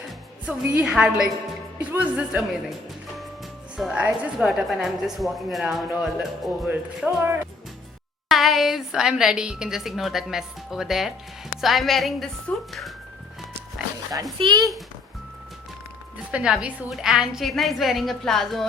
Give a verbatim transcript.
So we had like, it was just amazing. So I just got up and I'm just walking around all over the floor. Guys, so I'm ready. You can just ignore that mess over there. So I'm wearing this suit. I know you can't see. This Punjabi suit, and Chetna is wearing a palazzo